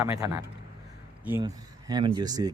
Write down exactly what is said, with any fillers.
ไม่ถนัดยิงให้มันอยู่สื่อ